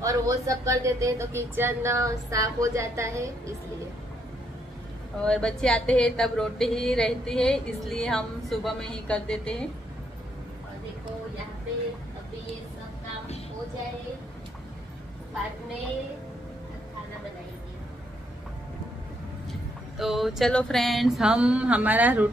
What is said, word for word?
और वो सब कर देते हैं तो किचन साफ हो जाता है इसलिए। और बच्चे आते हैं तब रोटी ही रहती है इसलिए हम सुबह में ही कर देते हैं। और देखो यहाँ पे अभी ये सब काम हो जाए बाद में खाना बनाएंगे। तो चलो फ्रेंड्स, हम हमारा